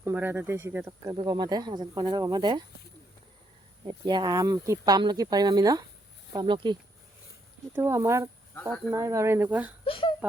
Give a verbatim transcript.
কোমোৰা এটা দিছি তাতকৈ কমা দে আজন কোনে কমা দে এতিয়া আম কি পামলকি পাৰিম আমি ন পামলকি এইটো আমাৰ তাত নাই বাৰু এনেকুৱা